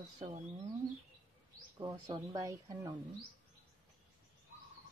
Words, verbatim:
โกศลโกศลใบขนุน